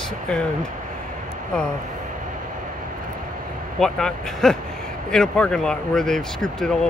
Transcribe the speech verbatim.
and uh, whatnot in a parking lot where they've scooped it all